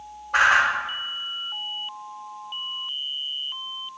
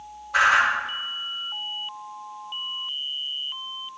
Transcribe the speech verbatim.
(no speech)